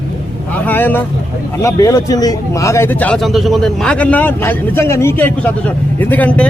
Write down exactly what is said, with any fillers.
ఆహా అన్న అన్న బెయిల్ వచ్చింది, మాకైతే చాలా సంతోషంగా ఉంది. మాకన్నా నిజంగా నీకే ఎక్కువ సంతోషం, ఎందుకంటే